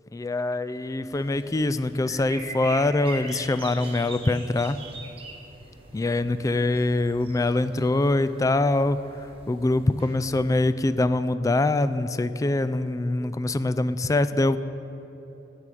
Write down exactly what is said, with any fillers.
E aí foi meio que isso, no que eu saí fora, eles chamaram o Melo pra entrar. E aí no que o Melo entrou e tal, o grupo começou meio que dar uma mudada, não sei o que, não, não começou mais a dar muito certo, daí eu